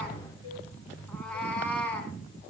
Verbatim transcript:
(no speech)